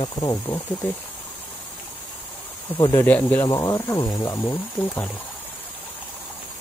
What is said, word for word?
Keroboh gitu ya. Apa udah diambil sama orang ya? Nggak mungkin kali.